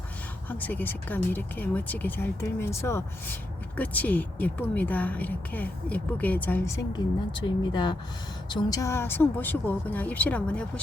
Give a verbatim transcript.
황색의 색감이 이렇게 멋지게 잘 들면서 끝이 예쁩니다. 이렇게 예쁘게 잘 생긴 난초입니다. 종자성 보시고 그냥 입실 한번 해보시면